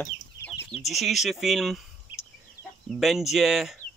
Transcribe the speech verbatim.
Dzisiejszy film będzie